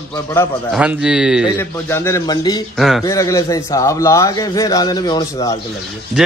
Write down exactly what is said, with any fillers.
बड़ा पता है। हाँ जी पहले जाते ने मंडी फिर अगले सही हिसाब ला के फिर आते ने भी हुण शराब च लगी।